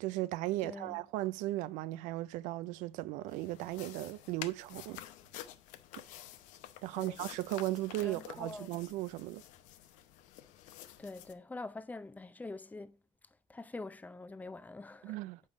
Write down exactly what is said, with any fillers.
就是打野它来换资源嘛，你还要知道就是怎么一个打野的流程，然后你要时刻关注队友，然后去帮助什么的。对对，后来我发现，哎，这个游戏太费我神了，我就没玩了。嗯